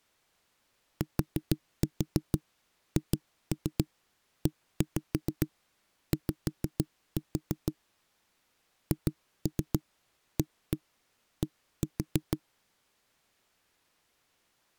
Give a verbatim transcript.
(no speech)